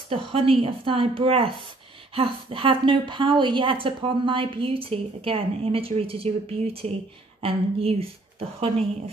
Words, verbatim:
The honey of thy breath hath had no power yet upon thy beauty. Again, imagery to do with beauty and youth. The honey of